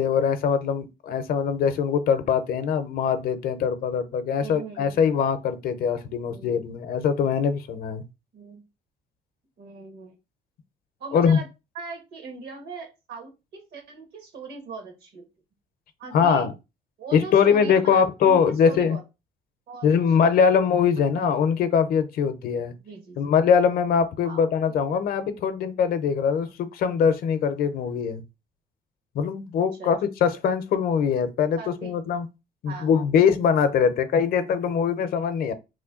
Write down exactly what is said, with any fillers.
और ऐसा मतलब ऐसा मतलब जैसे उनको तड़पाते हैं ना, मार देते हैं तड़पा तड़पा के, ऐसा हम्म। ऐसा ही वहां करते थे असली में उस जेल में, ऐसा तो मैंने भी सुना है। हम्म। हम्म। और और मुझे लगता है कि इंडिया में साउथ की फिल्म की स्टोरीज बहुत अच्छी होती है। हाँ हाँ, कि वो जो स्टोरी में स्टोरीज देखो आप बनाते हैं तो, उनकी स्टोरी जैसे बहुत बहुत जैसे अच्छी है। मलयालम मूवीज है ना, उनकी काफी अच्छी होती है। जी जी जी। मलयालम में मैं आपको एक हाँ। बताना चाहूंगा, मैं अभी थोड़े दिन पहले देख रहा था, सूक्ष्म दर्शनी करके एक मूवी है। मतलब वो अच्छा काफी अच्छा। सस्पेंसफुल मूवी है। पहले तो उसमें काफी। मतलब हाँ वो हाँ। बेस बनाते रहते हैं, कई देर तक तो मूवी में समझ नहीं आता।